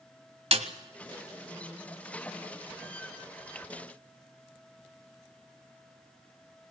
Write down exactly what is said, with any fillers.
(no speech)